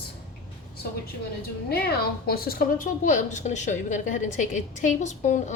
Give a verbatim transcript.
So what you're going to do now, once this comes up to a boil, I'm just going to show you. We're going to go ahead and take a tablespoon